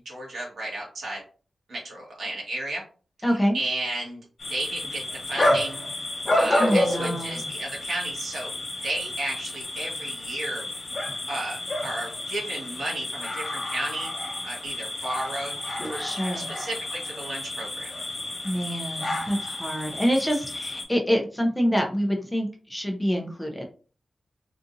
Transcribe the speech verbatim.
Georgia, right outside Metro Atlanta area, Okay. and they didn't get the funding uh, Oh, as much as wow. the other counties. So they actually every year uh, are given money from a different county, uh, either borrowed for Sure. specifically to the lunch program. Man, that's hard. And it's just it, it's something that we would think should be included.